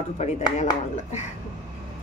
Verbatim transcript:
Order பண்ணி தனியாலாம் வாங்கல.